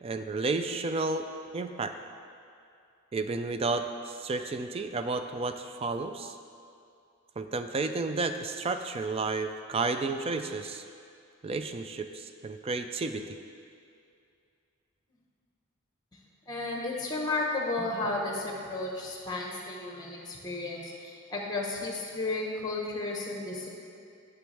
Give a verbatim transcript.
and relational impact. Even without certainty about what follows, contemplating that structure life guiding choices, relationships, and creativity.